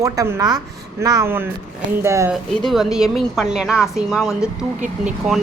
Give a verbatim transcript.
போட்டோம்னா நான் இந்த இது வந்து எம்மிங் பண்ணலைன்னா அசிங்கமாக வந்து தூக்கிட்டு நிற்கும்.